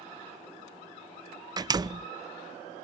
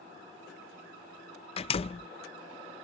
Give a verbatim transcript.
(no speech)